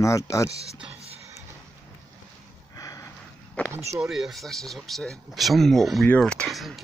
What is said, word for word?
I'd, I'd... I'm sorry if this is upsetting. Somewhat weird.